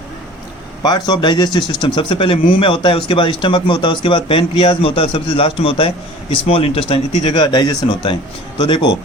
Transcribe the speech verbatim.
Parts of digestive system, सबसे पहले मुंह में होता है, उसके बाद स्टमक में होता है, उसके बाद पैनक्रियाज में होता है, सबसे लास्ट में होता है स्मॉल इंटेस्टाइन। इतनी जगह डाइजेशन होता है। तो देखो